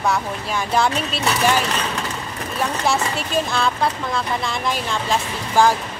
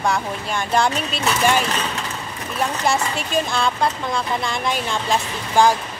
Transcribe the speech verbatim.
Baho niya. Daming binigay. Ilang plastic yun? Apat mga kananay na plastic bag.